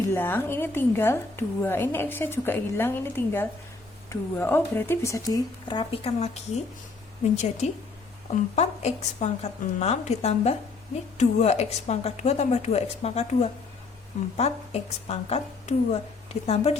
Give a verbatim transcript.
hilang, ini tinggal dua, ini X nya juga hilang, ini tinggal dua. Oh, berarti bisa dirapikan lagi menjadi empat X pangkat enam ditambah ini dua X pangkat dua tambah dua X pangkat dua, empat X pangkat dua ditambah di